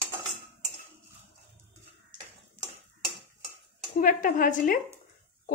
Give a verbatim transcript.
খুব একটা ভাজলে